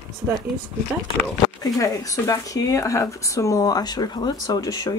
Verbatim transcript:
So that is that drawer. Okay, so back here I have some more eyeshadow palettes, so I'll just show